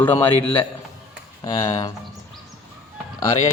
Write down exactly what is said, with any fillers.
சொல்கிற மாதிரி இல்லை. நிறைய